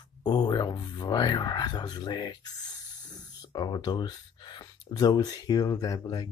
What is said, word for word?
Oh, Elvira, those legs. Oh, those those heels that like